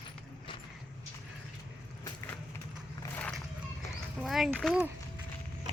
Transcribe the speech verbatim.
One, two.